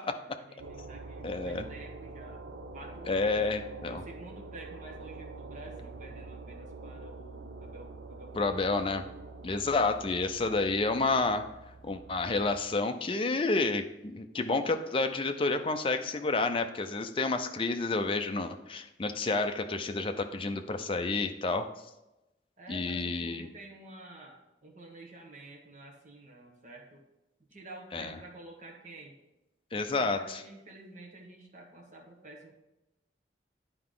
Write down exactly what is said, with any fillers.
É, é, É o então. segundo técnico mais longevo do Brasil, perdendo apenas para o Abel, Abel Pro Ferreira. Abel, né? Exato, e essa daí é uma, uma relação que, que bom que a, a diretoria consegue segurar, né? Porque às vezes tem umas crises, eu vejo no noticiário que a torcida já tá pedindo para sair e tal. É, mas o clube E tem uma, um planejamento, não é assim não, certo? Tirar o técnico para é, colocar quem? exato. Aí, infelizmente, a gente está com a safra péssima.